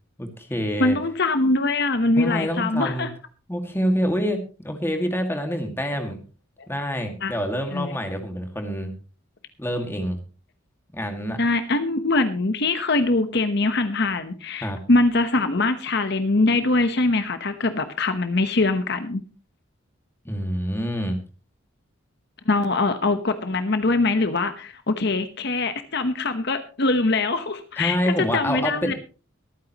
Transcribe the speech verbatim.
โอเคมันต้องจำด้วยอ่ะมันได้มีหลายต้องจคำ ำโอเคโอเคอุ้ยโอเคพี่ได้ไปแล้วหนึ่งแต้มได้อ่ะเดี๋ยวเริ่มรอบใหม่เดี๋ยวผมเป็นคนเริ่มเองงั้นนะได้อันเหมือนพี่เคยดูเกมนี้ผ่านครับๆมันจะสามารถชาเลนจ์ได้ด้วยใช่ไหมคะถ้าเกิดแบบคำมันไม่เชื่อมกันอืมเราเอาเอากฎตรงนั้นมาด้วยไหมหรือว่าโอเคแค่จำคำก็ลืมแล้ว ใช่ ถ้าจะผมว่าเอาเอาเป็นจำไม่ได้